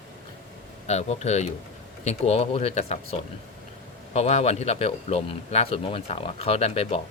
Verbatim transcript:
เอ่อพวกเธออยู่ยังกลัวว่าพวกเธอจะสับสนเพราะว่าวันที่เราไปอบรมล่าสุดเมื่อวันเสาร์เขาดันไปบอก